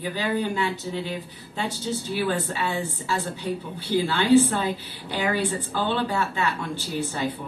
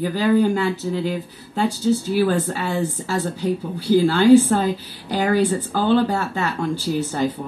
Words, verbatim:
You're very imaginative. That's just you as as as a people, you know. So Aries, it's all about that on Tuesday for